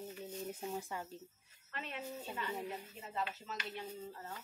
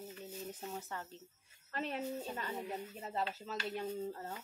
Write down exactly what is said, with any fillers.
Nililinis ng mga saging. Ano yan? Inaano dyan? Ginagawas yung mga ganyang ano?